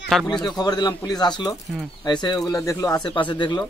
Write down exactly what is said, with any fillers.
police के खबर दिलाम, पुलिस आसलो, ऐसे ओगुला देखलो, आसे पासे देखलो,